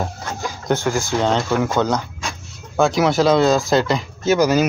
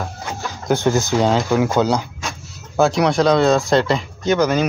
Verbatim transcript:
तो सुधे से जाना कोई नहीं खोलना। बाकी माशाल्लाह साइट है, ये पता नहीं